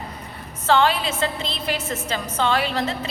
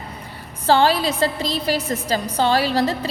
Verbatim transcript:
Soil is a three phase system. Soil வந்து